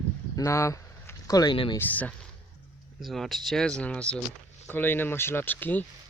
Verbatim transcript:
na kolejne miejsce. Zobaczcie, znalazłem kolejne maślaczki.